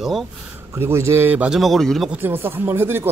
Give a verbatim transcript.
그리고 이제 마지막으로 유리막 코팅을 싹 한번 해드릴 거예요.